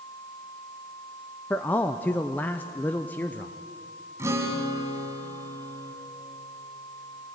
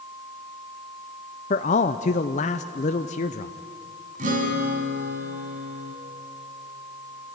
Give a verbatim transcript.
For all to the last little teardrop.